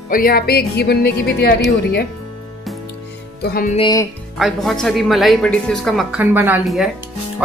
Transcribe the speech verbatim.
और यहाँ पे घी बनने की भी तैयारी हो रही है। तो हमने आज बहुत सारी मलाई पड़ी थी, उसका मक्खन बना लिया है।